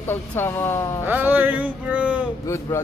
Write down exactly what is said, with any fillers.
Talk sama. How are you, bro? Good, bro.